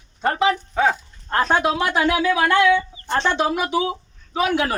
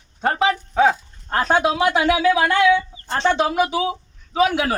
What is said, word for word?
સરપંચ આશા ધોમમાં તને અમે બનાવ્યો આશા ધોમનો તું ડોન ગણો